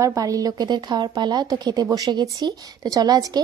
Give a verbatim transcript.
আর বাড়ির লোকেদের খাওয়ার পালা, তো খেতে বসে গেছি। তো চলো আজকে